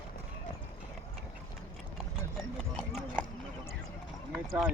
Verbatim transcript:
Ahmet abi.